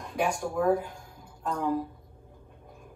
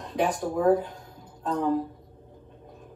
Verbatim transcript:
That's the word. Um,